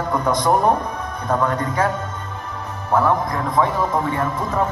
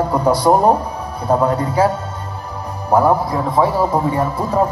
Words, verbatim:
Kota Solo kita menghadirkan malam grand final pemilihan putra